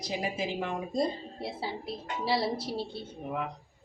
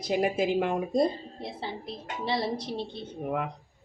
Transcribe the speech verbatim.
என்ன தெரியுமா உனக்கு? S aunty. என்ன லஞ்ச் இன்னைக்கு? வா